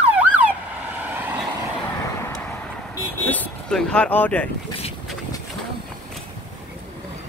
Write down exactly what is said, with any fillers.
This is been hot all day.